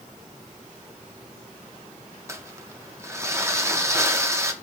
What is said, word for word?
(no speech)